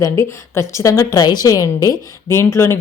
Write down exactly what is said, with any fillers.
ఖచ్చితంగా ట్రై చేయండి. దీంట్లోని